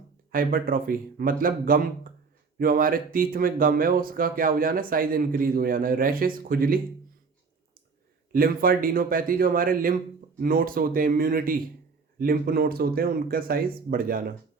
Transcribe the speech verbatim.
Hypertrophy मतलब गम, जो हमारे टीथ में गम है उसका क्या हो जाना, साइज इंक्रीज हो जाना। रैशेस खुजली। लिम्फाडीनोपैथी, जो हमारे लिम्फ नोड्स होते हैं, इम्यूनिटी लिम्फ नोड्स होते हैं उनका साइज बढ़ जाना।